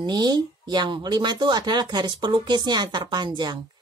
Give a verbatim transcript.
Ini yang lima itu adalah garis pelukisnya terpanjang.